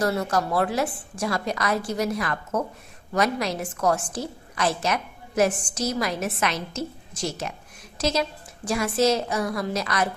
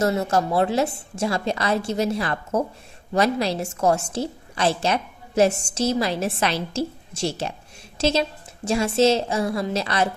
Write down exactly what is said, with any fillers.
दोनों का मॉडुलस, जहाँ पे आर गिवन है आपको one minus cos T I cap plus T minus sign T J cap, ठीक है। जहाँ से हमने आर